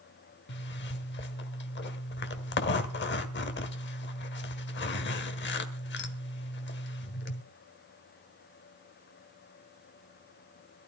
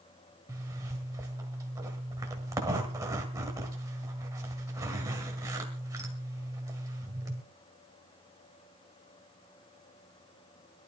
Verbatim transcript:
(no speech)